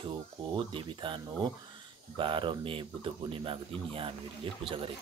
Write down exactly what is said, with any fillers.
ठुटोको देवीथान हो। बाह्र मे बुद्ध पूर्णिमाको दिन यहाँ हामीले पूजा गरेका